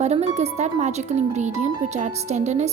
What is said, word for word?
Buttermilk is that magical ingredient which adds tenderness